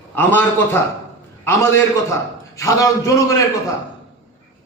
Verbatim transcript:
আমার কথা, আমাদের কথা, সাধারণ জনগণের কথা